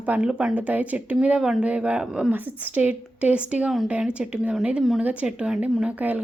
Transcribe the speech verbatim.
పండ్లు పండుతాయి. చెట్టు మీద పండే మస్తు స్టే టేస్టీగా ఉంటాయండి. చెట్టు మీద పండే ఇది మునగ చెట్టు అండి. మునగకాయలు